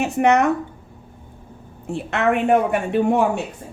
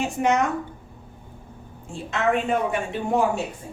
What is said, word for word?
now. You already know we're going to do more mixing.